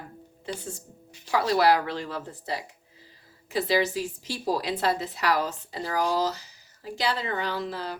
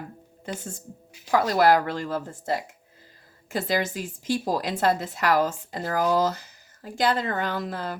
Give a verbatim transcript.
This is partly why I really love this deck, because there's these people inside this house, and they're all like gathered around the